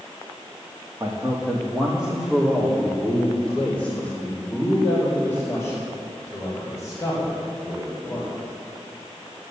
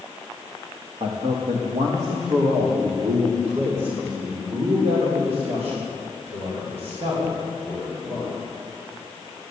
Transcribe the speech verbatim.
I felt that once and for all the rule of grace must be ruled out of the discussion, so I could discover where it was.